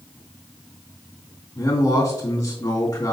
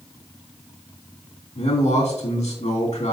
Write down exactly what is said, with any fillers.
Man lost in the snow